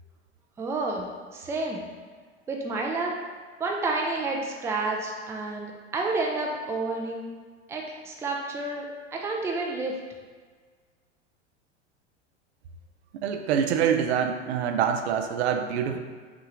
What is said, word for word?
Oh, same. With my luck, one tiny head scratch and I would end up owning a sculpture I can't even lift. Well, cultural design, uh, dance classes are beautiful.